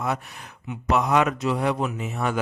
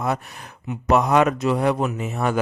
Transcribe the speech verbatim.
बाहर बाहर जो है वो नेहा